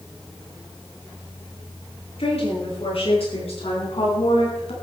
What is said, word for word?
Trajan, before Shakespeare's time, called Warwick